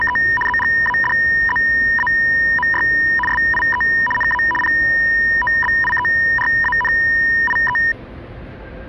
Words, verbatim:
(no speech)